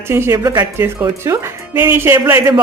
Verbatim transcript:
నచ్చిన షేప్లో కట్ చేసుకోవచ్చు. నేను ఈ షేప్లో అయితే